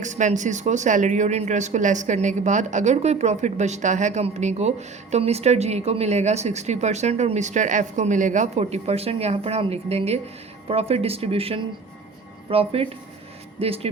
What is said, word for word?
Expenses को, salary और interest को लेस करने के बाद अगर कोई प्रॉफिट बचता है कंपनी को तो मिस्टर जी को मिलेगा सिक्सटी परसेंट और मिस्टर एफ़ को मिलेगा फोर्टी परसेंट। यहाँ पर हम लिख देंगे प्रॉफिट डिस्ट्रीब्यूशन, प्रॉफिट डिस्ट्रीब्यूशन